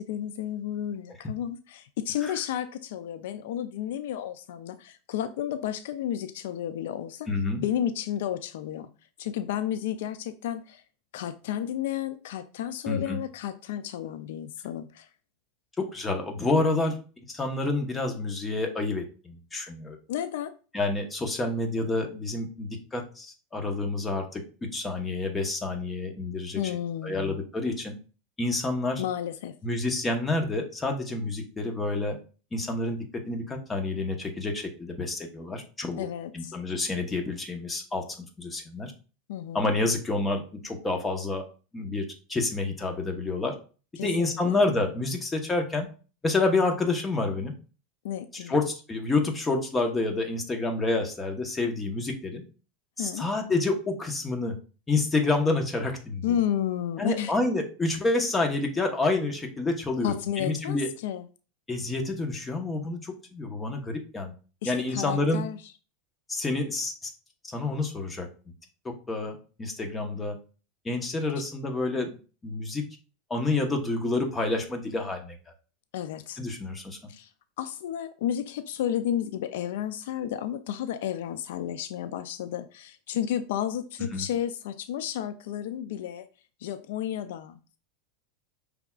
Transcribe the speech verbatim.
Denize vurur yakamoz. İçimde şarkı çalıyor. Ben onu dinlemiyor olsam da kulaklığımda başka bir müzik çalıyor bile olsa Hı hı. benim içimde o çalıyor. Çünkü ben müziği gerçekten kalpten dinleyen, kalpten Hı söyleyen hı. ve kalpten çalan bir insanım. Çok güzel. Bu aralar insanların biraz müziğe ayıp ettiğini düşünüyorum. Neden? Yani sosyal medyada bizim dikkat aralığımızı artık üç saniyeye, beş saniyeye indirecek şekilde Hımm. ayarladıkları için insanlar, Maalesef. müzisyenler de sadece müzikleri böyle insanların dikkatini birkaç saniyeliğine çekecek şekilde besteliyorlar. Çoğu Evet. piyasa müzisyeni diyebileceğimiz alt sınıf müzisyenler. Hı hı. Ama ne yazık ki onlar çok daha fazla bir kesime hitap edebiliyorlar. Bir de Kesinlikle. insanlar da müzik seçerken mesela bir arkadaşım var benim. Ne? Kim? Shorts, YouTube Shorts'larda ya da Instagram Reels'lerde sevdiği müziklerin Hı. sadece o kısmını Instagram'dan açarak dinliyor. Hımm. Yani aynı üç beş saniyelik yer aynı şekilde çalıyor. Tatmin Benim için etmez bir ki. eziyete dönüşüyor ama o bunu çok seviyor. Bu bana garip geldi. Yani İşte insanların karakter. senin s s sana onu soracaktım. TikTok'ta, Instagram'da gençler arasında böyle müzik anı ya da duyguları paylaşma dili hâline geldi. Evet. Ne düşünürsün sen? Aslında müzik hep söylediğimiz gibi evrenseldi ama daha da evrenselleşmeye başladı. Çünkü bazı Hı hı. Türkçe saçma şarkıların bile Japonya'da